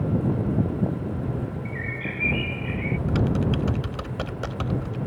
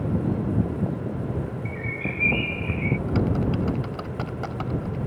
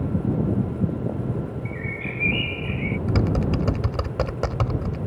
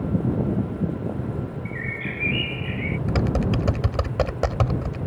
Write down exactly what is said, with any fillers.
(no speech)